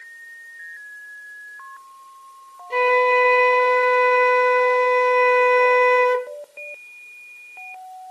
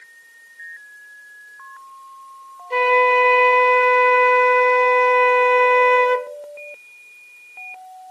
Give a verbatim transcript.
(no speech)